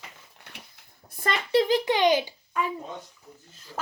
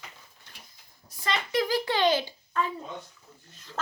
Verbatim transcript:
certificate and